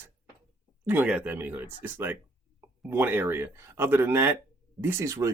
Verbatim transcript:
You don't got that many hoods. It's like one area. Other than that, D C's really